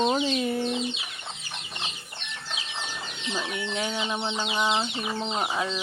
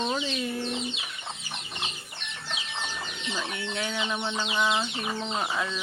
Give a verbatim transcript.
Morning. Maingay na naman ang aking mga alam.